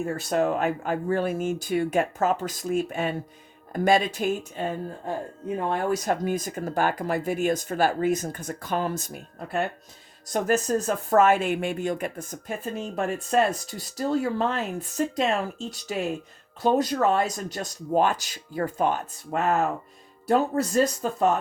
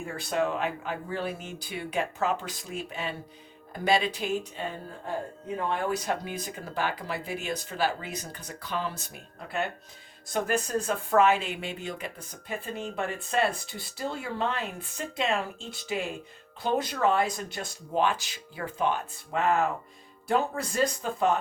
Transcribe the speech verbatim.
either. So I, I really need to get proper sleep and meditate. And, uh, you know, I always have music in the back of my videos for that reason, because it calms me. Okay. So this is a Friday. Maybe you'll get this epiphany, but it says to still your mind, sit down each day, close your eyes and just watch your thoughts. Wow. Don't resist the thoughts.